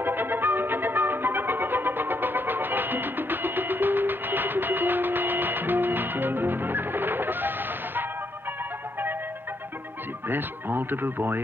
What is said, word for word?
The best part of a voyage